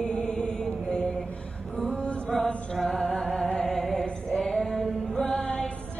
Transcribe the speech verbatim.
whose broad stripes and bright